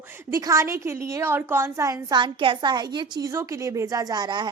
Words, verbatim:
दिखाने के लिए और कौन सा इंसान कैसा है ये चीज़ों के लिए भेजा जा रहा है।